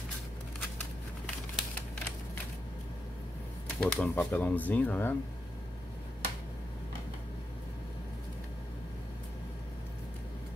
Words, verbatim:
Botou no papelãozinho, tá vendo?